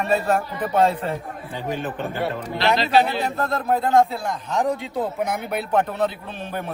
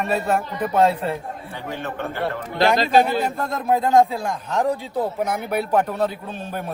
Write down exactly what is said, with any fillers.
सांगायचा कुठे पळायचं आहे त्यांनी सांगितलं त्यांचा जर मैदान असेल ना हा रोज येतो पण आम्ही बैल पाठवणार इकडून मुंबईमध्ये.